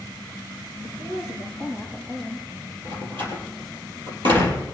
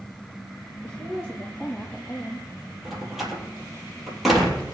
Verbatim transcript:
It's really a good one. Oh, no, I got that one.